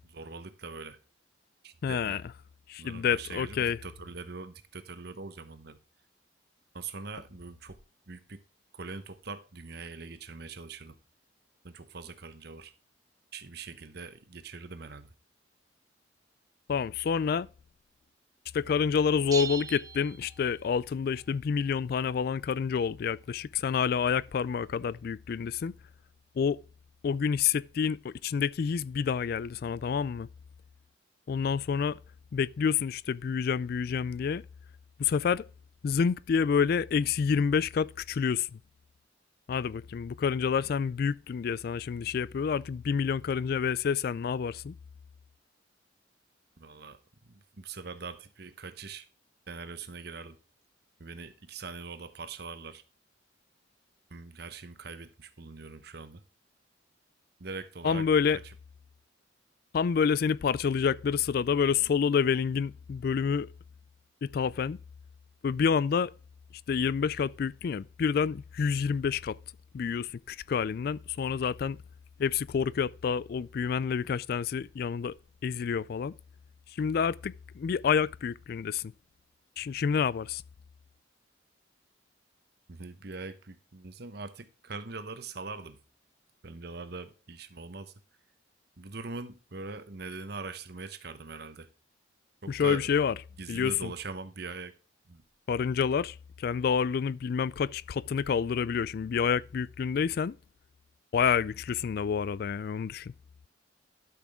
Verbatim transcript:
Zorbalık da böyle. Şiddet. He. Bunların böyle Şiddet. şehrin Okey. diktatörleri, diktatörleri olacağım onların. Ondan sonra böyle çok büyük bir koloni toplar dünyayı ele geçirmeye çalışırdım. Çok fazla karınca var. Bir şekilde geçirirdim herhalde. Tamam, sonra işte karıncalara zorbalık ettin. İşte altında işte bir milyon tane falan karınca oldu yaklaşık. Sen hala ayak parmağı kadar büyüklüğündesin. O o gün hissettiğin o içindeki his bir daha geldi sana, tamam mı? Ondan sonra bekliyorsun işte büyüyeceğim büyüyeceğim diye. Bu sefer zınk diye böyle eksi yirmi beş kat küçülüyorsun. Hadi bakayım, bu karıncalar sen büyüktün diye sana şimdi şey yapıyorlar. Artık bir milyon karınca vs sen ne yaparsın? Valla bu sefer de artık bir kaçış senaryosuna girerdim. Beni iki saniyede orada parçalarlar. Her şeyimi kaybetmiş bulunuyorum şu anda. Direkt olarak Tam böyle kaçıp. tam böyle seni parçalayacakları sırada böyle Solo Leveling'in bölümü ithafen böyle bir anda işte yirmi beş kat büyüktün ya, birden yüz yirmi beş kat büyüyorsun küçük halinden. Sonra zaten hepsi korkuyor, hatta o büyümenle birkaç tanesi yanında eziliyor falan. Şimdi artık bir ayak büyüklüğündesin. Şimdi, şimdi ne yaparsın? Bir ayak büyüklüğündeysem artık karıncaları salardım. Karıncalarda bir işim olmazdı. Bu durumun böyle nedenini araştırmaya çıkardım herhalde. Çok Şöyle bir şey var. Biliyorsun. Dolaşamam bir ayak. Karıncalar kendi ağırlığını bilmem kaç katını kaldırabiliyor. Şimdi bir ayak büyüklüğündeysen bayağı güçlüsün de bu arada, yani onu düşün.